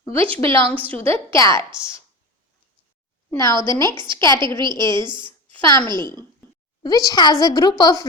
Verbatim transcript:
which belongs to the cats. Now the next category is family, which has a group of